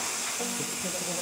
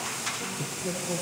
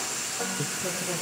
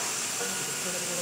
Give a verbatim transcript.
(no speech)